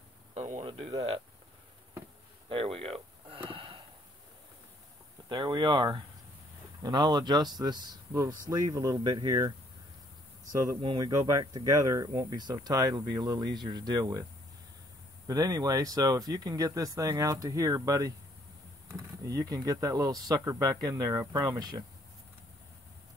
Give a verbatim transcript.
I don't want to do that. There we go. But there we are. And I'll adjust this little sleeve a little bit here so that when we go back together it won't be so tight, it'll be a little easier to deal with. But anyway, so if you can get this thing out to here, buddy, you can get that little sucker back in there, I promise you.